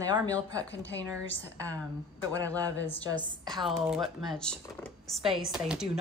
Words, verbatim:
They are meal prep containers, um, but what I love is just how much space they do not